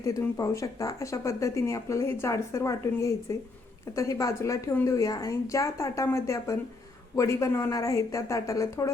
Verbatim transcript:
इथे तुम्ही पाहू शकता अशा पद्धतीने आपल्याला हे जाडसर वाटून घ्यायचे। आता हे बाजूला ठेवून देऊया आणि ज्या ताटामध्ये आपण वडी बनवणार आहे त्या ताटाला थोडं